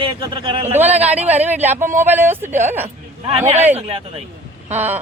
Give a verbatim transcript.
एकत्र करायला तुम्हाला गाडी भारी भेटली. आपण मोबाईल व्यवस्थित ठेवा का मोबाईल. हा